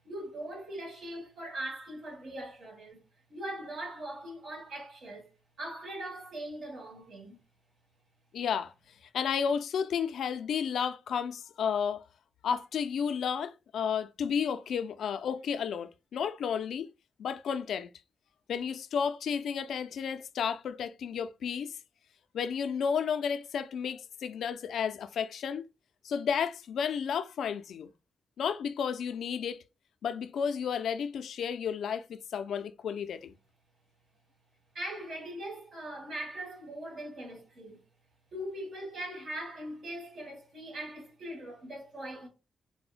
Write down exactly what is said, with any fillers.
You don't feel ashamed for asking for reassurance. You are not walking on eggshells, afraid of saying the wrong thing. Yeah, and I also think healthy love comes uh, after you learn uh, to be okay, uh, okay alone, not lonely, but content. When you stop chasing attention and start protecting your peace, when you no longer accept mixed signals as affection, so that's when love finds you. Not because you need it, but because you are ready to share your life with someone equally ready. And readiness uh, matters more than chemistry. Two people can have intense chemistry and still dro- destroy